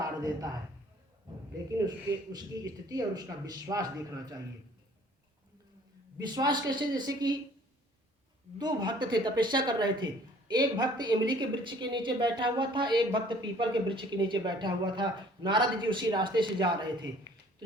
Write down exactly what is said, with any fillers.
कर देता है, लेकिन उसके उसकी स्थिति और उसका विश्वास देखना चाहिए। विश्वास कैसे? जैसे कि दो भक्त थे, तपस्या कर रहे थे। एक भक्त इमली के वृक्ष के नीचे बैठा हुआ था, एक भक्त पीपल के वृक्ष के नीचे बैठा हुआ था। नारद जी उसी रास्ते से जा रहे थे।